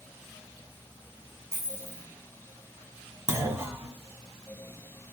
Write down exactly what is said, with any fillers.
(no speech)